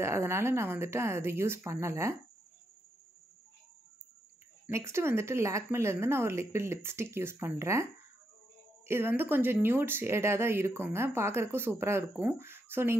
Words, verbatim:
அதனால் நான் வந்துட்டு அதை யூஸ் பண்ணலை. நெக்ஸ்ட்டு வந்துட்டு லாக்மிலேருந்து நான் ஒரு லிக்விட் லிப்ஸ்டிக் யூஸ் பண்ணுறேன். இது வந்து கொஞ்சம் நியூட் ஷேடாக தான் இருக்குங்க, பார்க்குறதுக்கும் சூப்பராக இருக்கும். ஸோ நீங்கள்